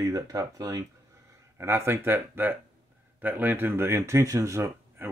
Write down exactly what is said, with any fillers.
that type thing. And I think that that that lent in the intentions of